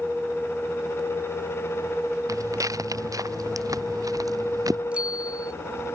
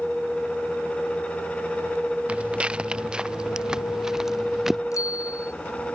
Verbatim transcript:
(no speech)